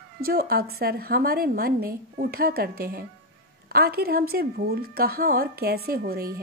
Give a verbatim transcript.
जो अक्सर हमारे मन में उठा करते हैं। आखिर हमसे भूल कहाँ और कैसे हो रही है?